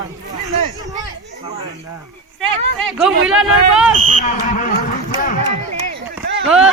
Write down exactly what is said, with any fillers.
Go, Milan,